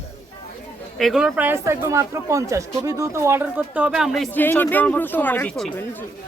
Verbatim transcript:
এগুলোর প্রাইস থাকবে মাত্র পঞ্চাশ। খুবই দ্রুত অর্ডার করতে হবে, আমরা স্ক্রিনশট দেওয়ার মতো সময় দিচ্ছি।